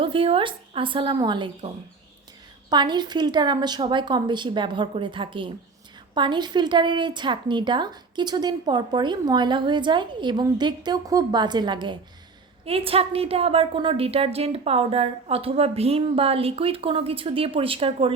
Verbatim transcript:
Hello viewers, আসসালামু আলাইকুম। পানির ফিল্টার আমরা সবাই কম বেশি ব্যবহার করে থাকি। পানির ফিল্টারের এই ছাঁকনিটা কিছুদিন পরপরই ময়লা হয়ে যায় এবং দেখতেও খুব বাজে লাগে। এই ছাঁকনিটা আবার কোনো ডিটারজেন্ট পাউডার অথবা ভীম বা লিকুইড কোনো কিছু দিয়ে পরিষ্কার করলে